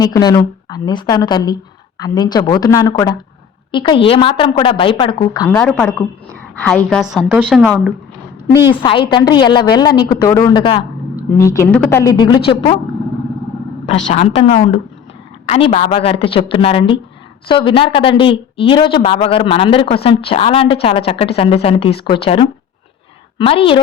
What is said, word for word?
నీకు నేను అందిస్తాను తల్లి, అందించబోతున్నాను కూడా. ఇక ఏమాత్రం కూడా భయపడకు, కంగారు పడకు, హాయిగా సంతోషంగా ఉండు. నీ సాయి తండ్రి ఎల్లవెల్ల నీకు తోడు ఉండగా నీకెందుకు తల్లి దిగులు చెప్పు, ప్రశాంతంగా ఉండు అని బాబాగారితో చెప్తున్నారండి. సో విన్నారు కదండి, ఈరోజు బాబాగారు మనందరి కోసం చాలా అంటే చాలా చక్కటి సందేశాన్ని తీసుకొచ్చారు. మరి ఈరోజు